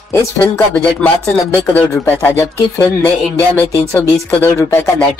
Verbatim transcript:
इस फिल्म का बजट मात्र नब्बे करोड़ रुपए था, जबकि फिल्म ने इंडिया में तीन सौ बीस करोड़ रुपए का नेट